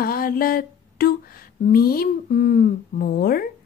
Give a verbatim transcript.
Alatu. Mim, mm, more.